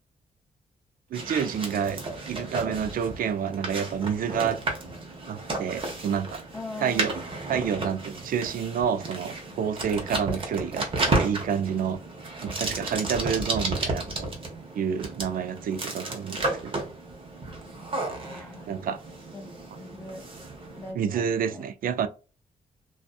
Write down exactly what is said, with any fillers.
宇宙人がいるための条件はなんかやっぱ水があってなんか太陽太陽なんて中心のその恒星からの距離がいい感じの確かハビタブルゾーンみたいないう名前がついてたと思うんですけどなんか水ですねやっぱ